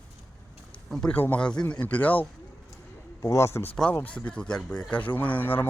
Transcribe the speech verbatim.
Приїхав в магазин Імперіал по власним справам собі тут, якби. Каже, у мене